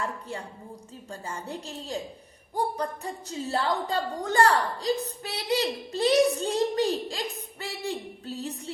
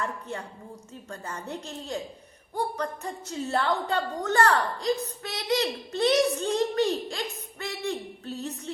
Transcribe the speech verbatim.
किया मूर्ति बनाने के लिए। वो पत्थर चिल्ला उठा, बोला, it's spinning, please leave me, it's spinning, please leave